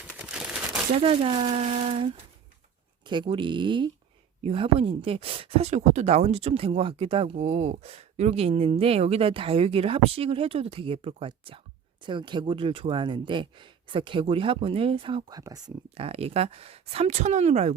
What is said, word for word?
짜자잔, 개구리 유화분인데 사실 이것도 나온 지 좀 된 것 같기도 하고 이렇게 있는데 여기다 다육이를 합식을 해줘도 되게 예쁠 것 같죠. 제가 개구리를 좋아하는데 그래서 개구리 화분을 사갖고 와봤습니다. 얘가 삼천 원으로 알고